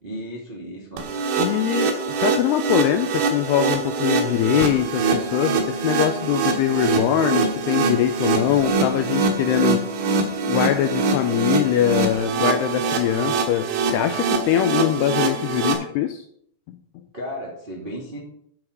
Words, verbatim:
Isso, isso, mano. E tá tendo uma polêmica que envolve um pouquinho de direito, as pessoas, esse negócio do bebê reborn, se tem direito ou não, tava gente querendo guarda de família, guarda da criança. Você acha que tem algum embasamento jurídico isso? Cara, ser bem, sin-